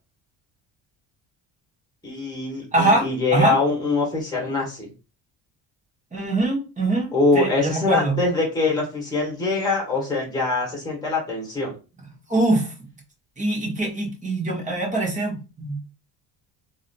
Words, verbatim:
e, y, y Ajá, llega ajá. un, un oficial nazi. Ujú, ujú. Uh, Sí, esa yo me escena, acuerdo. desde que el oficial llega, o sea, ya se siente la tensión. Uf. Y, y que y, y yo, a mí me parece